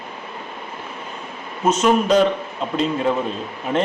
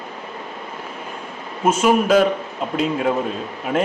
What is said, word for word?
புசுண்டர் அப்படிங்கிறவர் அநே